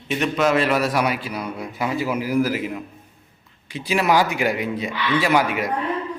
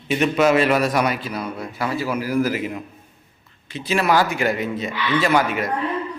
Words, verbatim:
இது இப்போ அவையில் வந்து சமைக்கணும். இப்போ சமைச்சு கொண்டு இருந்துருக்கணும். கிச்சனை மாற்றிக்கிறாங்க. இங்கே இங்கே மாற்றிக்கிறாங்க.